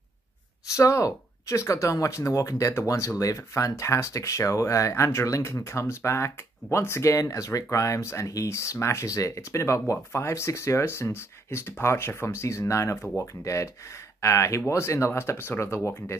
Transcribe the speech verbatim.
So, just got done watching The Walking Dead, The Ones Who Live. Fantastic show. Uh, Andrew Lincoln comes back once again as Rick Grimes, and he smashes it. It's been about, what, five, six years since his departure from season nine of The Walking Dead. Uh, he was in the last episode of The Walking Dead